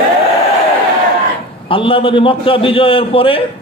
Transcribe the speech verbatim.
আল্লাহ নবী মক্কা বিজয়ের পরে